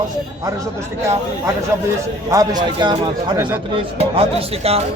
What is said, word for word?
আঠারোশো দশ টাকা, আঠারোশো বিশ, বিশ টাকা, আঠারোশো ত্রিশ, ত্রিশ টাকা।